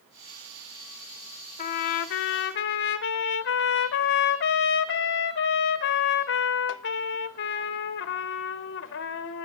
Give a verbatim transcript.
(no speech)